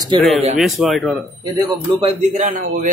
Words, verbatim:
waste white वाला ये देखो ब्लू पाइप दिख रहा है ना, वो